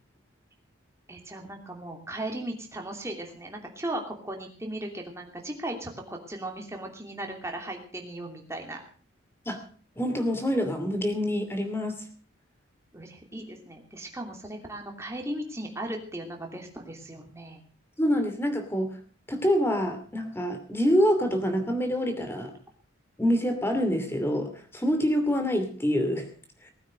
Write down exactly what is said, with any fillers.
え、じゃあなんかもう帰り道楽しいですね。なんか今日はここに行ってみるけど、なんか次回ちょっとこっちのお店も気になるから入ってみようみたいな。あ、本当もうそういうのが無限にあります。うれいいですね。で、しかもそれがあの帰り道にあるっていうのがベストですよね。そうなんです。なんかこう、例えば、なんか自由が丘とか中目で降りたら、お店やっぱあるんですけど、その気力はないっていう。